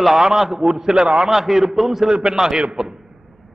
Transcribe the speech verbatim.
ஆணாக ஒரு சிலர் ஆணாக இருப்பதும் சிலர் பெண்ணாக இருப்பதும்.